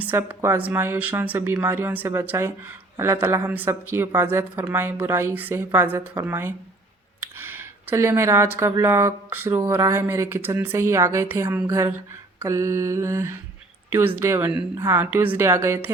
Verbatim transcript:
सबको आजमाइशों से, बीमारियों से बचाए। अल्लाह ताला हम सब की हिफाजत फरमाए, बुराई से हिफाजत फरमाए। चलिए मेरा आज का व्लॉग शुरू हो रहा है मेरे किचन से ही। आ गए थे हम घर कल ट्यूसडे वन हाँ ट्यूसडे आ गए थे।